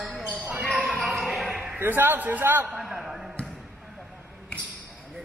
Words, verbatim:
小心小心。